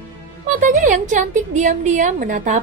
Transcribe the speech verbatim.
Matanya yang cantik diam-diam menatap